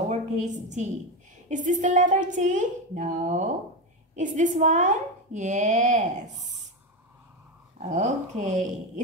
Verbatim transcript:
lowercase t. Is this the letter T? No. Is this one? Yes. Okay.